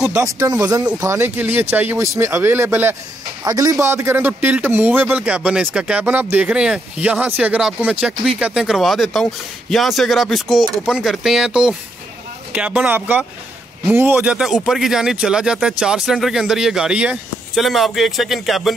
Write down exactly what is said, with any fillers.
को दस टन वजन उठाने के लिए चाहिए वो इसमें अवेलेबल है। अगली बात करें तो टिल्ट मूवेबल कैबिन है। इसका कैबिन आप देख रहे हैं, यहाँ से अगर आपको मैं चेक भी कहते हैं करवा देता हूँ, यहाँ से अगर आप इसको ओपन करते हैं तो कैबिन आपका मूव हो जाता है, ऊपर की जानिब चला जाता है। चार सिलेंडर के अंदर ये गाड़ी है। चले मैं आपको एक सेकंड कैबिन